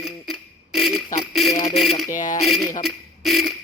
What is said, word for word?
สับแต่เดินกับแต่ไอ้นี่ครับ